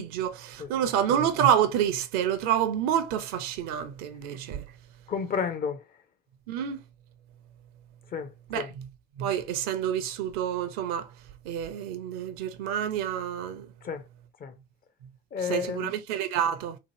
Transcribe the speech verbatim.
non lo so, non lo trovo triste, lo trovo molto affascinante invece. Comprendo. Mm? Sì, Beh, sì. Poi essendo vissuto insomma eh, in Germania, Sì, sì. sei Eh, sicuramente legato.